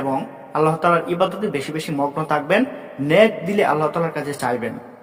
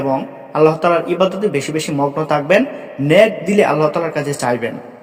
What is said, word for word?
এবং আল্লাহ তাআলার ইবাদতে বেশি বেশি মগ্ন থাকবেন। নেক দিলে আল্লাহ তাআলার কাছে চাইবেন।